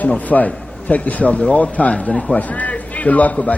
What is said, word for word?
fight. Take this up at all times. Any questions? Good luck with